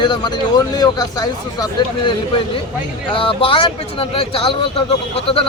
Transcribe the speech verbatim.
మనకి ఓన్లీ ఒక science subject మీద వెళ్ళిపోయింది. బాగా అనిపించింది అంటే చాలా రోజుల తర్వాత ఒక కొత్తదనం